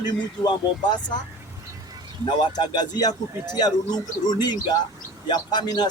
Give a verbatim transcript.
Ni mji wa Mombasa na watangazia kupitia runinga ya Pamina